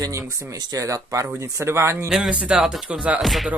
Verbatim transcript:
Musím ještě dát pár hodin sledování. Nevím, jestli teda teď za, za to